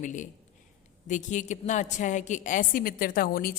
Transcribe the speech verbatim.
मिले। देखिए कितना अच्छा है कि ऐसी मित्रता होनी